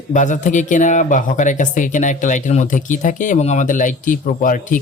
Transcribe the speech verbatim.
বাজার থেকে কেনা বা হকারের কাছ থেকে কেনা একটা লাইটের মধ্যে কি থাকে এবং আমাদের লাইটটি প্রপার ঠিক